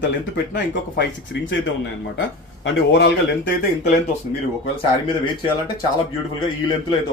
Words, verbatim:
Length పెట్టినా ఇంకొక five six rings అయితే ఉన్నాయన్నమాట. అంటే ఓవరాల్ గా లెంత్ అయితే ఇంత లెంత్ వస్తుంది. మీరు ఒకవేళ శారీ మీద వేర్ చేయాలంటే చాలా బ్యూటిఫుల్ గా ఈ లెంత్ లో అయితే